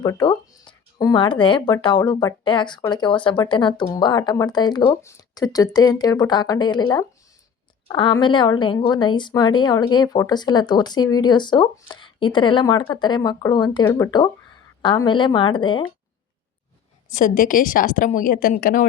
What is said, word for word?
ಬಿಟ್ಟು ಮಾಡಿದೆ. ಬಟ್ ಅವಳು ಬಟ್ಟೆ ಹಾಕ್ಸ್ಕೊಳ್ಳೋಕ್ಕೆ ಹೊಸ ಬಟ್ಟೆನ ತುಂಬ ಆಟ ಮಾಡ್ತಾಯಿದ್ಲು. ಚುಚ್ಚುತ್ತೆ ಅಂತ ಹೇಳ್ಬಿಟ್ಟು ಹಾಕೊಂಡೇ ಇರಲಿಲ್ಲ. ಆಮೇಲೆ ಅವಳನ್ನ ಹೆಂಗೋ ನೈಸ್ ಮಾಡಿ ಅವಳಿಗೆ ಫೋಟೋಸ್ ಎಲ್ಲ ತೋರಿಸಿ ವೀಡಿಯೋಸು ಈ ಥರ ಎಲ್ಲ ಮಾಡ್ಕೊತಾರೆ ಮಕ್ಕಳು ಅಂತ ಹೇಳ್ಬಿಟ್ಟು ಆಮೇಲೆ ಮಾಡಿದೆ. ಸದ್ಯಕ್ಕೆ ಶಾಸ್ತ್ರ ಮುಗಿಯೋ ತನಕ